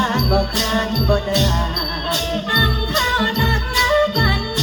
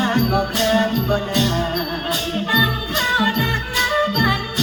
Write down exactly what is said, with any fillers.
บอกครั้งบ่นาน